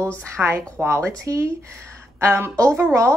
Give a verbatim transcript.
high quality. Um, overall,